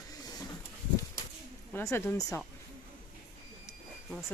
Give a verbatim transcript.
Voilà, ça donne ça. Voilà, ça